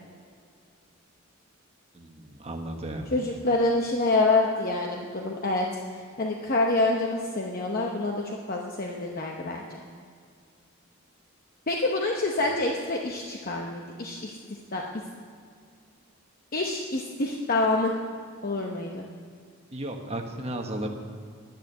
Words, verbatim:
Hımm, anladım. Çocukların işine yarardı yani bu durum. Evet. Hani, kar yağınca nasıl seviniyorlar, buna da çok fazla sevinirlerdi bence. Peki bunun için sence ekstra iş çıkar mıydı? İş istisna is iş istihdamı olur muydu? Yok, aksine azalırdı.